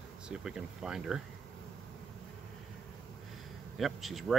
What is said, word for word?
See if we can find her. Yep, she's right